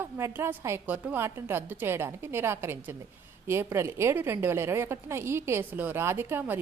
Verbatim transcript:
Madras high court వాటిని రద్దు చేయడానికి నిరాకరించింది. ఏప్రిల్ ఏడు రెండు వేల ఇరవై ఒకటిన ఈ కేసులో రాధిక మరియు